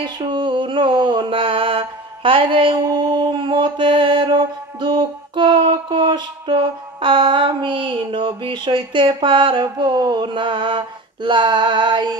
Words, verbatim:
শুনো না, হায়রে উম্মতের দুঃখ কষ্ট আমি নবী সইতে পারবো না। লাই